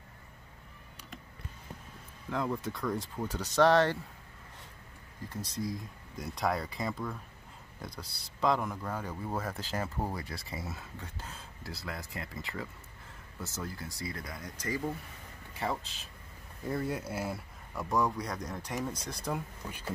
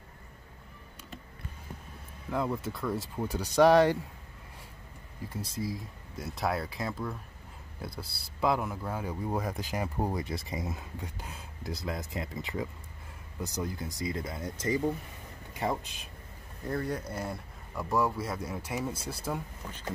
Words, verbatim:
Now with the curtains pulled to the side, you can see the entire camper. There's a spot on the ground that we will have to shampoo. It just came with this last camping trip. But so you can see the dining table, the couch area, and above we have the entertainment system, which